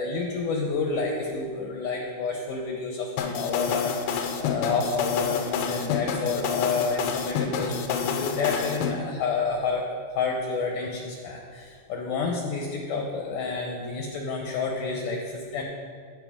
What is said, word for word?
YouTube was good, like if you uh, like watch full videos of one hour, uh, half hour, and that for uh, informative videos, full video, that can uh, hurt hurt your attention span. But once these TikTok and the Instagram short reels like fifteen